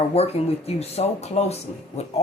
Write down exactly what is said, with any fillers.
are working with you so closely with all